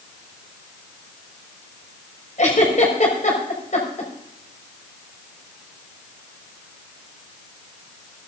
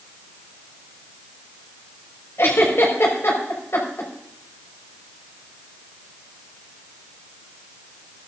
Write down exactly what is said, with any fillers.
(no speech)